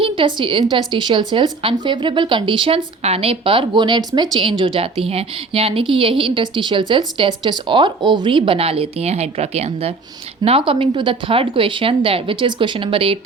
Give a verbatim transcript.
Interstitial cells unfavourable conditions आने पर gonads में चेंज हो जाती हैं, यानी कि यही इंटरस्टिशियल सेल्स टेस्टिस और ओवरी बना लेती हैं हाइड्रा के अंदर। Now coming to the third question that which is question number eight